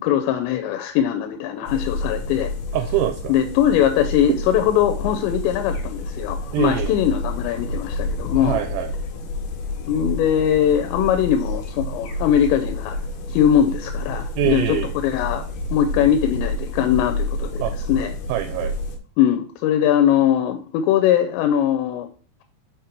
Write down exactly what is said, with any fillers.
黒沢の映画が好きなんだみたいな話をされて、あ、そうなんですか。で当時私それほど本数見てなかったんですよ、えー、まあしちにんの侍見てましたけども、はいはい、であんまりにもそのアメリカ人が言うもんですから、えー、でちょっとこれがもう一回見てみないといかんなということでですね、はいはい、うん、それであの向こうであの